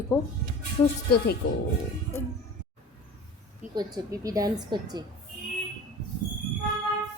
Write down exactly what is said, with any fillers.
থেকো, সুস্থ থেকো। কি করছে? পিপি ডান্স করছে।